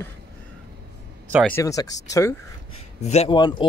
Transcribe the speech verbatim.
Sorry, seven six two. That one